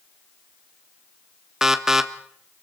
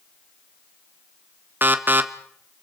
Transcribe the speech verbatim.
(no speech)